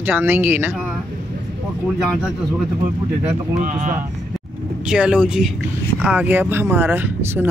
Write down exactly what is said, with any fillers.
जानेंगे ना और कौन जानता है तो कोई पूछेगा तो कौन पूछता। चलो जी आ गया अब हमारा सुना